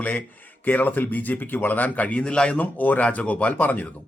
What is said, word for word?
പോലെ കേരളത്തിൽ B J പിക്ക് വളരാൻ കഴിയുന്നില്ല എന്നും ഒ രാജഗോപാൽ പറഞ്ഞിരുന്നു.